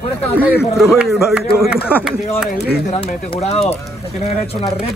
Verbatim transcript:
Por esta batalla y por literalmente jurado, que tienen hecho una réplica.